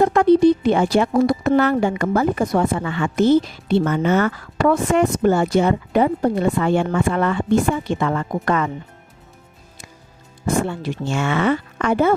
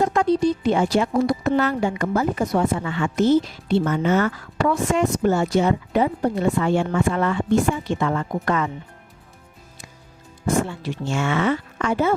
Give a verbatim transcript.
Peserta didik diajak untuk tenang dan kembali ke suasana hati di mana proses belajar dan penyelesaian masalah bisa kita lakukan. Selanjutnya, ada